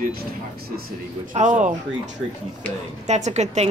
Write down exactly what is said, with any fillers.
Toxicity, which is oh, a pretty tricky thing. That's a good thing.